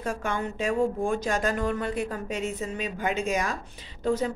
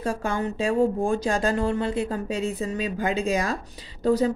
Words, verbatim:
का काउंट है वो बहुत ज़्यादा नॉर्मल के कंपैरिजन में बढ़ गया, तो उसे हम